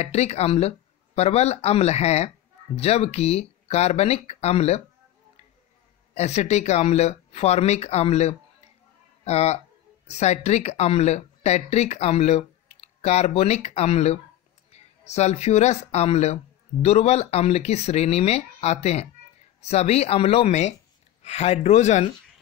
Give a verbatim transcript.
Nitric अम्ल प्रबल अम्ल हैं, जबकि कार्बनिक अम्ल, एसिटिक अम्ल, फॉर्मिक अम्ल, साइट्रिक अम्ल, टैट्रिक अम्ल, कार्बोनिक अम्ल, सल्फ्यूरस अम्ल दुर्बल अम्ल की श्रेणी में आते हैं। सभी अम्लों में हाइड्रोजन